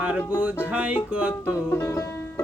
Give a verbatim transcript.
আর বোঝাই কত